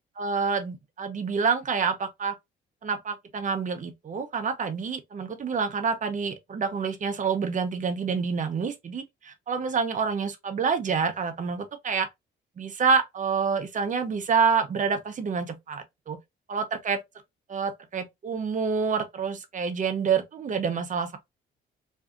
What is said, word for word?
Eee eee, dibilang kayak apakah kenapa kita ngambil itu, karena tadi temenku tuh bilang, karena tadi product knowledge-nya selalu berganti-ganti dan dinamis, jadi kalau misalnya orangnya suka belajar, kata temenku tuh kayak bisa, eee, istilahnya bisa beradaptasi dengan cepat, tuh. Kalau terkait, eee, terkait umur, terus kayak gender tuh nggak ada masalah sa